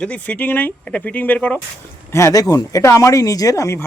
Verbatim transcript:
যদি ফিটিং নেই, একটা ফিটিং বের করো। হ্যাঁ দেখুন, এটা আমারই নিজের, আমি